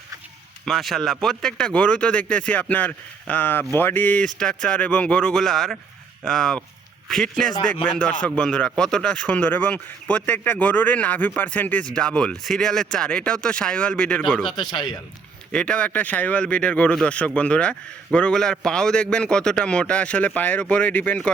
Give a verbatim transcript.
মাশাআল্লাহ প্রত্যেকটা গরু তো দেখতেছি আপনার বডি স্ট্রাকচার এবং গরুগুলার ফিটনেস দেখবেন দর্শক বন্ধুরা কতটা সুন্দর এবং প্রত্যেকটা গরুরই নাভি পার্সেন্টেজ ডাবল সিরিয়ালের চার এটাও তো শাহিওয়াল ব্রিডের গরু এটাও একটা শাহিওয়াল ব্রিডের গরু দর্শক বন্ধুরা গরুগুলার পাও দেখবেন কতটা মোটা আসলে পায়ের উপরে ডিপেন্ড করে